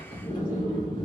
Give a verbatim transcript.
(no speech)